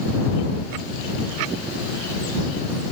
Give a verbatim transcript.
(no speech)